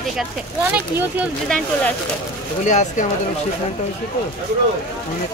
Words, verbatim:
ঠিক আছে, অনেক ইউজ ইউজ ডিজাইন চলে আসছে। এগুলি আজকে আমাদের শিপমেন্ট হয়েছে তো অনেক